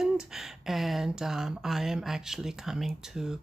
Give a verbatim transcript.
and um, I am actually coming to